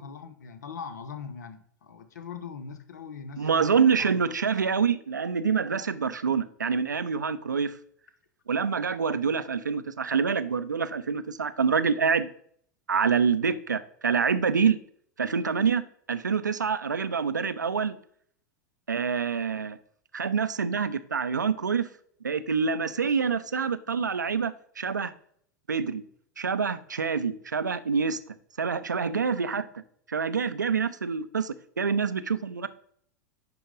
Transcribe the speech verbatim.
طلعهم يعني طلع معظمهم يعني. وتشافي برضه ناس كتير قوي ناس ما اظنش انه تشافي قوي، لان دي مدرسه برشلونه يعني من ايام يوهان كرويف. ولما جا جوارديولا في ألفين وتسعة، خلي بالك جوارديولا في ألفين وتسعة كان راجل قاعد على الدكه كلاعب بديل. في ألفين وثمانية ألفين وتسعة الراجل بقى مدرب اول، آه خد نفس النهج بتاع يوهان كرويف، بقت اللمسيه نفسها بتطلع لعيبه شبه بيدري، شبه تشافي، شبه انيستا، شبه شبه جافي، حتى شبه جافي جافي نفس القصه. جافي الناس بتشوفه انه